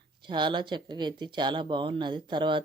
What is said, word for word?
చాలా చక్కగా అయితే చాలా బాగున్నది. తర్వాత